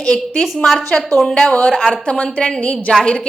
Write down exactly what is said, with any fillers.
एकतीस मार्चच्या तोंडावर अर्थमंत्र्यांनी जाहीर